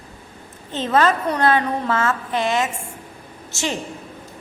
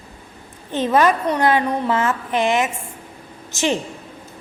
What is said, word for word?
એવા ખૂણાનું માપ એક્સ છે.